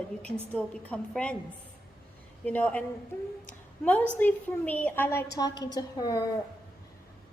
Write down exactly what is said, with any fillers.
you can still become friends, you know. And mostly for me, I like talking to her